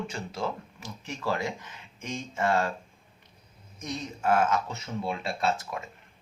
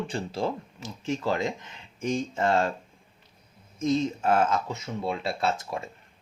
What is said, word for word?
পর্যন্ত কি করে এই এই আকর্ষণ বলটা কাজ করে।